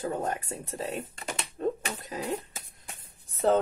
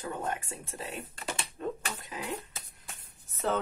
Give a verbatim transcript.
to relaxing today. Ooh, okay. So